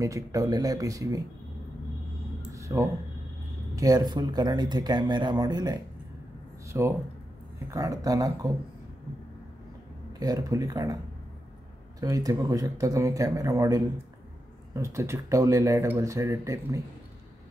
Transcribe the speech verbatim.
मी चिकटवलेला आहे पीसीबी. सो केअरफुल, कारण इथे कॅमेरा मॉड्यूल आहे. सो हे काढताना खूप केअरफुली काढा. सो इथे बघू शकता तुम्ही कॅमेरा मॉड्यूल नुसतं चिकटवलेलं आहे डबल साइडेड टेपनी.